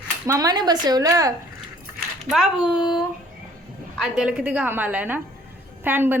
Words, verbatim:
मामाने बसवलं बाबू. आद्याला किती घाम आलाय ना. फॅन बंद